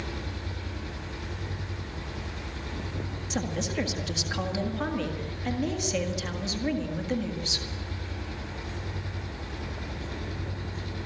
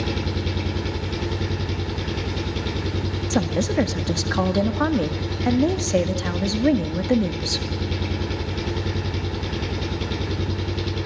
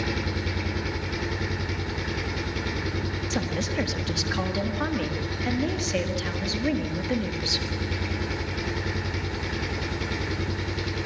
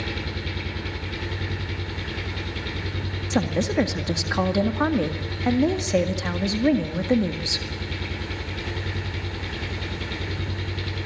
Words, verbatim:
Some visitors have just called in upon me, and they say the town is ringing with the news.